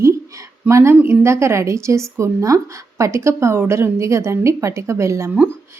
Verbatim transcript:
మనం ఇందాక రెడీ చేసుకున్న పటిక పౌడర్ ఉంది కదండి, పటిక బెల్లము,